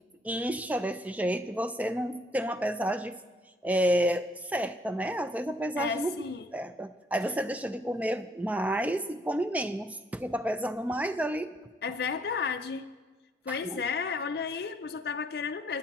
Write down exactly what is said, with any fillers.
incha desse jeito e você não tem uma pesagem, eh, certa, né, às vezes a É, pesagem não fica sim. certa. Aí você deixa de comer mais e come menos, porque tá pesando mais ali. É verdade. Pois é, olha aí, a pessoa estava querendo mesmo.